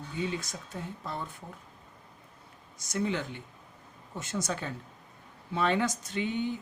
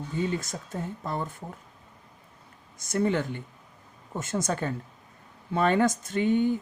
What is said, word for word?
भी लिख सकते हैं power four. Similarly question second, minus three